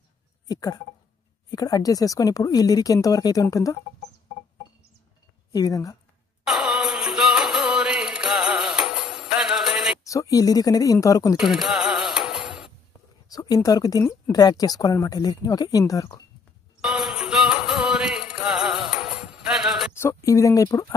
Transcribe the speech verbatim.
ఇక్కడ ఇక్కడ అడ్జస్ట్ చేసుకొని ఇప్పుడు ఈ లిరిక్ ఎంతవరకు అయితే ఉంటుందో ఈ విధంగా. సో ఈ లిరిక్ అనేది ఇంతవరకు ఉంది చూడండి. సో ఇంతవరకు దీన్ని డ్రాగ్ చేసుకోవాలన్నమాట లిరిక్ని. ఓకే, ఇంతవరకు. సో ఈ విధంగా ఇప్పుడు